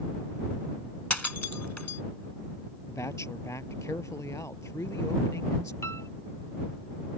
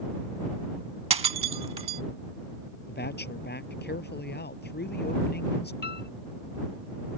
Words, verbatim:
The bachelor backed carefully out through the opening and